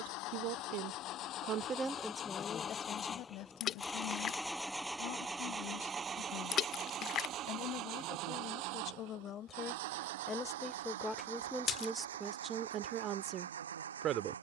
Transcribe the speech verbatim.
He walked in, confident and smiling as when she had left him a few minutes and in a wave of relief which overwhelmed her, Annesley forgot Ruthven's missed question and her answer. Credible.